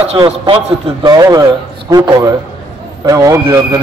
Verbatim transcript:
Ja ću vas podsjetiti da ove skupove, evo ovdje